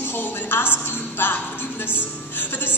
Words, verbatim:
home and ask for you back. You listen. For this